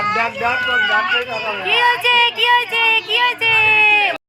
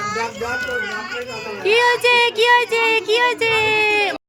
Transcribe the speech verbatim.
কি হয়েছে কি হয়েছে কি হয়েছে